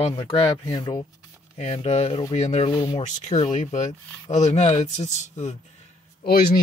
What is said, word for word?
on the grab handle, and uh, it'll be in there a little more securely. But other than that, it's it's uh, always neat.